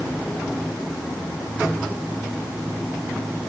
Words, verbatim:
(no speech)